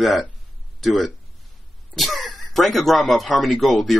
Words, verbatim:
that. Do it. Frank Agrama of Harmony Gold, the